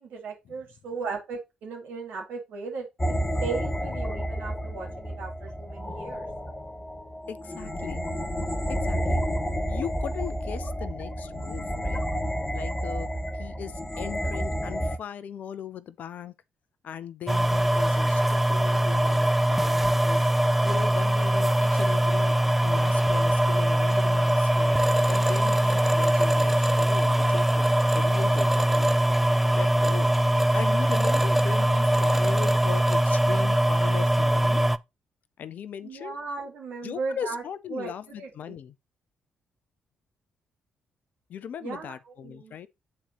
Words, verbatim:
directed so epic in, a, in an epic way that it stays with you even after watching it after so many years. Exactly. Exactly. You couldn't guess the next move, right? Like uh, he is entering and firing all over the bank, and then he is uh, stepping into the bank, uh, you know, one by one, each and every Maxwell is killing another Maxwell, and then he's making the, you know, the big one, the real big one, the death blow. And you remember when he swore on extreme armor to money, and he Yeah, mentioned I Joker remember is that not so in love with accurately. money. You remember Yeah, that I moment, right?